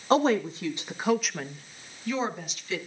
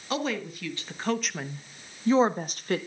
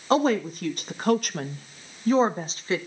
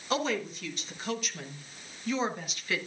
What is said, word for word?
Away with you to the coachman. You're best fit